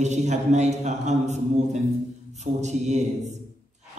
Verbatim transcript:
She had made her home for more than forty years.